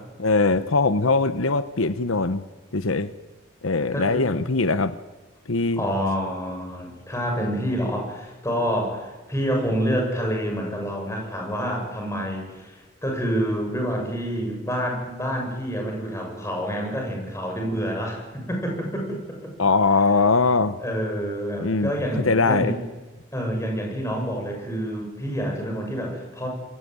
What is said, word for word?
เออพ่อผมเขาเรียกว่าเปลี่ยนที่นอนเฉยๆเออก็แล้วอย่างพี่นะครับพี่เอ่อถ้าเป็นพี่เหรอก็พี่ก็คงเลือกทะเลเหมือนกับเรานะถามว่าทำไมก็คือด้วยความที่บ้านบ้านพี่อะมันอยู่แถวภูเขาไงมันก็เห็นเขาจนเบื่อแล้ว อ๋อเออแบบอืมก็อย่างเข้าใจได้ก็อย่างเอออย่างอย่างที่น้องบอกเลยคือพี่อยากจะเป็นคนที่แบบพอ